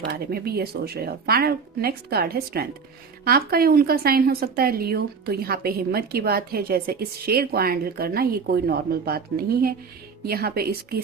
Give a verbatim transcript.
बारे में भी ये सोच रहे हो। फाइनल नेक्स्ट कार्ड है स्ट्रेंथ। आपका ये उनका साइन हो सकता है लियो, तो यहाँ पे हिम्मत की बात है। जैसे इस शेर को हैंडल करना ये कोई नॉर्मल बात नहीं है। यहाँ पे इसकी